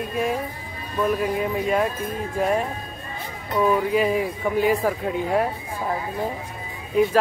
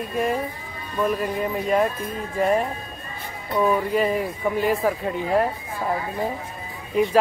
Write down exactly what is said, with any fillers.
बोल गंगे मैया की जय। और ये कमलेश्वर खड़ी है साइड में।